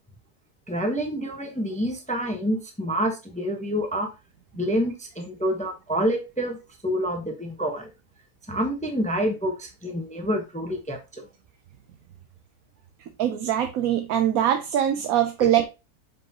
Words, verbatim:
Traveling during these times must give you a glimpse into the collective soul of the Bengal, something guidebooks can never truly capture. Exactly, and that sense of collect